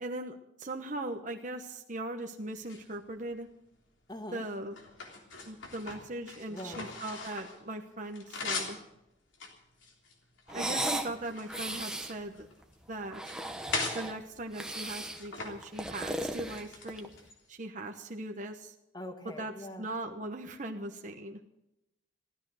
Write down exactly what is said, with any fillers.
And then somehow, I guess the artist misinterpreted uh-huh. the the message, and right. she thought that my friend said. I guess I thought that my friend had said that the next time that she has to become, she has to live stream. She has to do this. Okay. But that's yeah. not what my friend was saying.